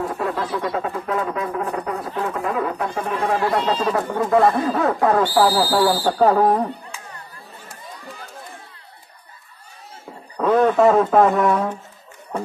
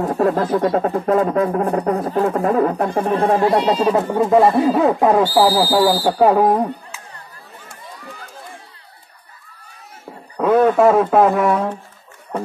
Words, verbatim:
sepuluh masuk kotak-kotak bola di dengan berpunggung sepuluh kembali umpan kembali zona bebas masih bebas menurut bola. Rupanya sayang sekali. Rupa-rupanya